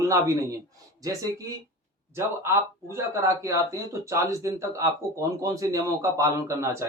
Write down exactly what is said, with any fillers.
बोलना भी नहीं है। जैसे कि जब आप पूजा करा के आते हैं तो चालीस दिन तक आपको कौन कौन से नियमों का पालन करना चाहिए।